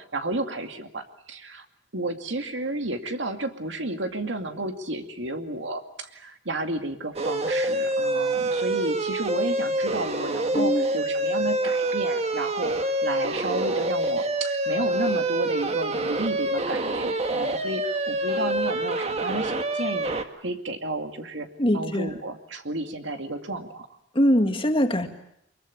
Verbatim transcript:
然后又开始循环。我其实也知道这不是一个真正能够解决我压力的一个方式，嗯，所以其实我也想知道我能够有什么样的改变，然后来稍微的让我没有那么多的一个无力的一个感觉，嗯，所以我不知道你有没有什么样的小建议可以给到我，就是帮助理解。我处理现在的一个状况。嗯，你现在感